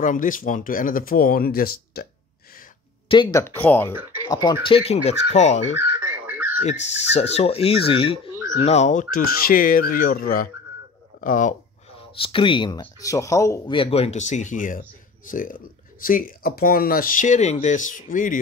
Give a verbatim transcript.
from this phone to another phone, just take that call. Upon taking that call, it's uh, so easy now to share your uh, uh, screen. So how we are going to see here. See, see upon uh, sharing this video,